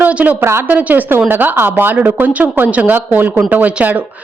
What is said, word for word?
రోజులు ప్రార్థన చేస్తూ ఉండగా ఆ బాలుడు కొంచెం కొంచెంగా కోలుకుంటూ వచ్చాడు.